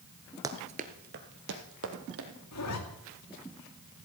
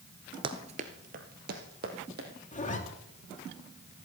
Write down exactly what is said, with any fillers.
(no speech)